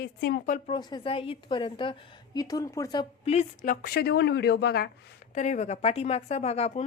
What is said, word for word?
Simple process आहे इथपर्यंत. इथून पुढचं प्लीज लक्ष देऊन व्हिडिओ बघा. तर हे बघा पाठीमागचा भाग आपण